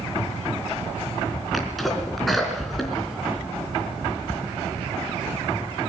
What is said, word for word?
(no speech)